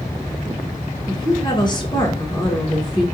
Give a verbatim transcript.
If you have a spark of honorable feet,